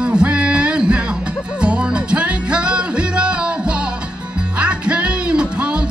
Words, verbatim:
When now, for to take a little walk, I came upon